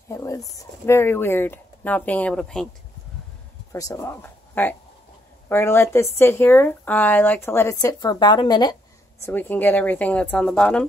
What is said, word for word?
It was very weird not being able to paint for so long. Alright, we're going to let this sit here. I like to let it sit for about a minute so we can get everything that's on the bottom